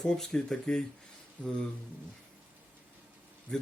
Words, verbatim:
фобський такий